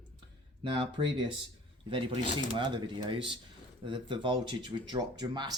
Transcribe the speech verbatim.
Now previous, if anybody's seen my other videos, the, the voltage would drop dramatically